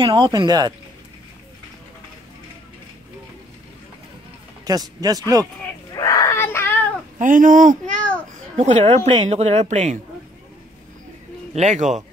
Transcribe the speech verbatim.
Can't open that. Just, just look. No. I know. No. Look at the airplane. Look at the airplane. Lego.